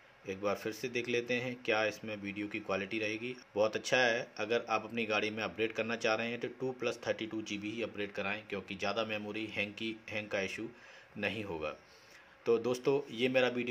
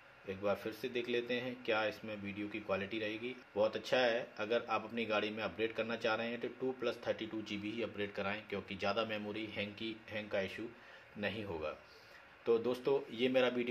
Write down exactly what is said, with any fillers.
एक बार फिर से देख लेते हैं क्या इसमें वीडियो की क्वालिटी रहेगी। बहुत अच्छा है। अगर आप अपनी गाड़ी में अपग्रेड करना चाह रहे हैं तो two plus thirty two G B ही अपग्रेड कराएं, क्योंकि ज़्यादा मेमोरी हैंग की हैंग का इशू नहीं होगा। तो दोस्तों ये मेरा वीडियो